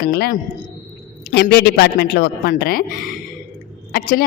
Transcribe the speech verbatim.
இருக்குங்களேன், MBA டிபார்ட்மெண்ட்டில் work பண்ணுறேன். Actually